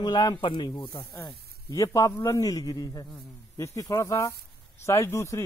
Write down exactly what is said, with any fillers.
मुलायमपन नहीं होता। ये पॉपुलर नीलगिरी है, इसकी थोड़ा सा साइज दूसरी